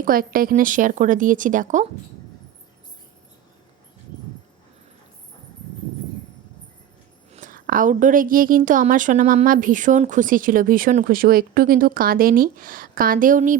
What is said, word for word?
কয়েকটা এখানে শেয়ার করে দিয়েছি দেখো। আউটডোরে গিয়ে কিন্তু আমার সোনা মাম্মা ভীষণ খুশি ছিল, ভীষণ খুশি। ও একটু কিন্তু কাঁদেনি, কাঁদেও নি,